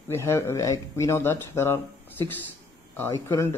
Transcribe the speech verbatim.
we have we know that there are six uh, equivalent